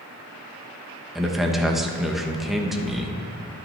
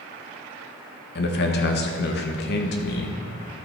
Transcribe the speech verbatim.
And a fantastic notion came to me